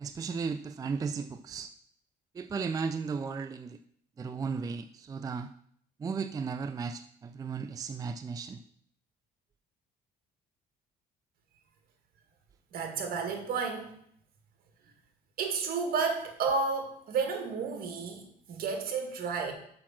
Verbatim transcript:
especially with the fantasy books. People imagine the world in the, their own way, so the movie can never match everyone's imagination. That's a valid point. It's true, but uh, when a movie gets it right,